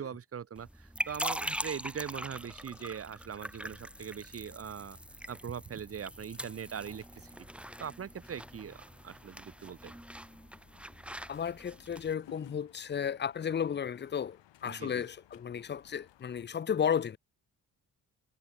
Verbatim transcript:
আবিষ্কার হতো না। তো আমার ক্ষেত্রে এই দুই টাই মনে হয় বেশি যে আসলে আমার জীবনে সবথেকে বেশি আ আ প্রভাব ফেলে যে আপনার ইন্টারনেট আর ইলেকট্রিসিটি। তো আপনার ক্ষেত্রে কি আসলে যদি একটু বলতেন? আমার ক্ষেত্রে যেরকম হচ্ছে আপনি যেগুলো বললেন এটা তো জি, আসলে জি। স মানি সবচেয়ে মানি সবচেয়ে বড় জিনিস।